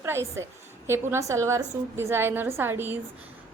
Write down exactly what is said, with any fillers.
Price आहे. हे पुन्हा सलवार सूट, डिझायनर साडीज,